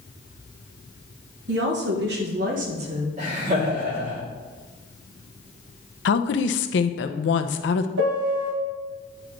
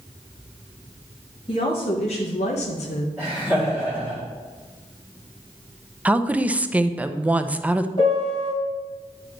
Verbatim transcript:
He also issues licenses. How could he escape at once out of...